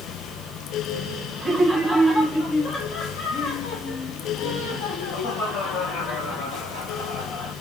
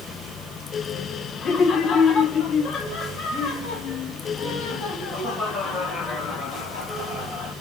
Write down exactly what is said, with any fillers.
(no speech)